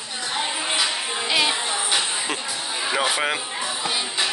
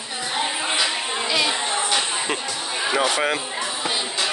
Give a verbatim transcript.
Eh. Not a fan?